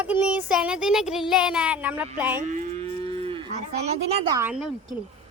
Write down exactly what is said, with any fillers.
സനദിനെ grill ചെയ്യാനാ നമ്മളെ plan. സനദിനെ ദാന്നെ വിളിക്കണേ.